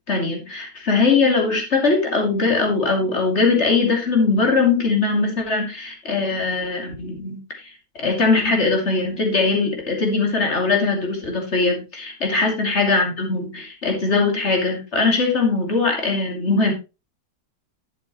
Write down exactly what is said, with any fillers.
تانية. فهي لو اشتغلت او جا او او او جابت اي دخل من بره، ممكن انها مثلا آه، آه، تعمل حاجة إضافية، تدي عيل تدي مثلا أولادها دروس إضافية، آه، تحسن حاجة عندهم، آه، تزود حاجة. فأنا شايفة الموضوع آه، مهم.